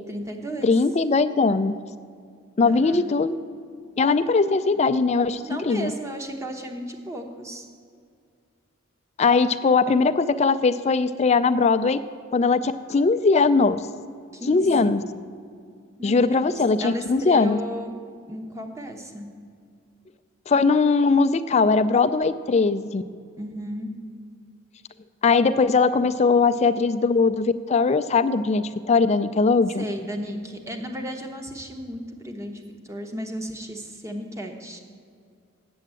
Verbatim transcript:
trinta e dois? trinta e dois anos. Novinha de tudo. E ela nem parece ter essa idade, né? Eu acho isso Não incrível. mesmo, eu achei que ela tinha vinte e poucos. Aí, tipo, a primeira coisa que ela fez foi estrear na Broadway quando ela tinha quinze anos. quinze anos. Juro pra você, ela tinha Ela quinze anos. estreou em qual peça? Foi num musical, era Broadway treze. Uhum. Aí depois ela começou a ser atriz do, do Victorious, sabe? Do Brilhante Victoria, da Nickelodeon. Sei, da Nick. É, Na verdade, eu não assisti muito Brilhante Victorious, mas eu assisti Sammy Cat.